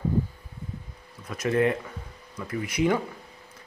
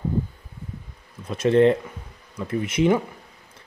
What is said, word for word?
Lo faccio vedere da più vicino.